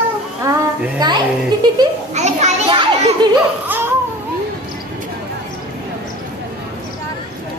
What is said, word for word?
À, cái. Cái.